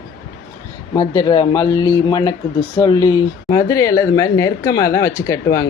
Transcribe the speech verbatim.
மதுரை மல்லி மணக்குது சொல்லி. மதுரையில் இது மாதிரி நெருக்கமாக தான் வச்சு கட்டுவாங்க.